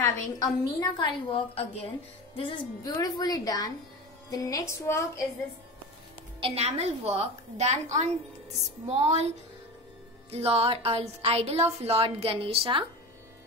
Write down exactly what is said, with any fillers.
Having a meenakari work again. This is beautifully done. The next work is this enamel work done on small Lord, uh, idol of Lord Ganesha.